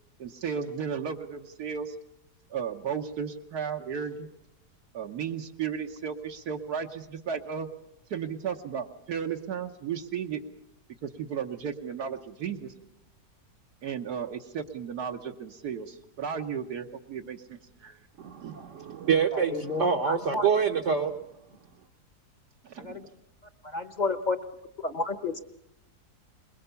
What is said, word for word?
themselves, men of love of themselves, uh, boasters, proud, arrogant, uh, mean-spirited, selfish, self-righteous, just like uh, Timothy talks about. Perilous times, we're seeing it because people are rejecting the knowledge of Jesus and uh, accepting the knowledge of themselves. But I'll yield there. Hopefully it makes sense. Yeah, it makes. Oh, I'm sorry. Go ahead, Nicole. I gotta, but I just want to point out what Marcus